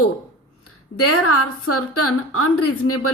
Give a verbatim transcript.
There are certain unreasonable